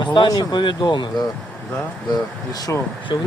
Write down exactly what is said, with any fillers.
Останній повідомив. Да. Да? Да. І що?